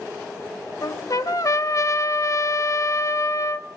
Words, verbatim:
(no speech)